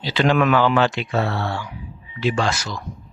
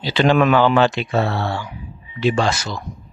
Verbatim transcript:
Ito naman mga kamatik, uh, di baso.